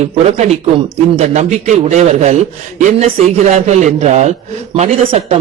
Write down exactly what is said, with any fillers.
புறக்கணிக்கும் இந்த நம்பிக்கை உடையவர்கள் என்ன செய்கிறார்கள் என்றால், மனித சட்டம்